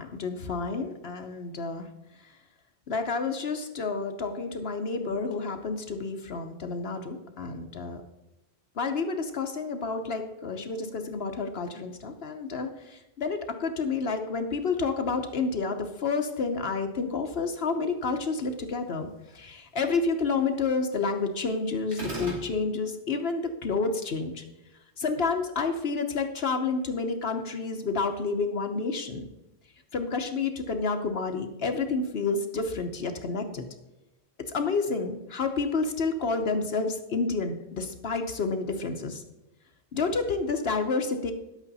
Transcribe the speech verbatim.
I'm doing fine. And uh, like I was just uh, talking to my neighbor who happens to be from Tamil Nadu, and uh, while we were discussing about like uh, she was discussing about her culture and stuff, and uh, then it occurred to me like when people talk about India, the first thing I think of is how many cultures live together. Every few kilometers, the language changes, the food changes, even the clothes change. Sometimes I feel it's like traveling to many countries without leaving one nation. From Kashmir to Kanyakumari, everything feels different yet connected. It's amazing how people still call themselves Indian despite so many differences. Don't you think this diversity